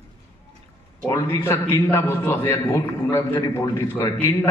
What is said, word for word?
পলিটিক্সত তিনটা বস্তু আছে, ইয়াত বহুত কোনোবাই যদি পলিটিক্স কৰে, তিনটা